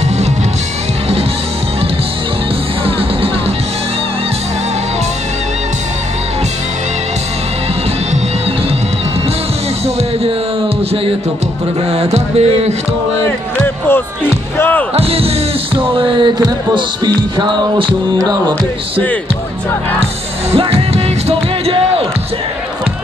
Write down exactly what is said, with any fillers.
Kdybych to věděl, že je to poprvé, tak bych tolik nepospíchal. A kdybych tolik nepospíchal, sundal bych si. A kdybych to věděl,